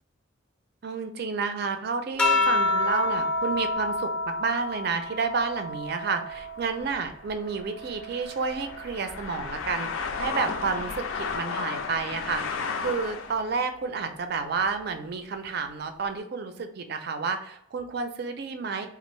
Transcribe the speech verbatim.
เอาจริงๆนะคะเท่าที่ฟังคุณเล่าน่ะคุณมีความสุขมากๆเลยนะที่ได้บ้านหลังนี้อะค่ะงั้นน่ะมันมีวิธีที่ช่วยให้เคลียร์สมองแล้วกันให้แบบความรู้สึกผิดมันหายไปอะค่ะคือตอนแรกคุณอาจจะแบบว่าเหมือนมีคำถามเนาะตอนที่คุณรู้สึกผิดอะค่ะว่าคุณควรซื้อดีไหม